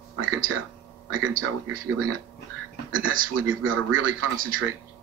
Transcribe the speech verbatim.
I can tell. I can tell when you're feeling it. And that's when you've got to really concentrate.